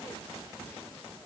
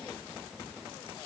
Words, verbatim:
(no speech)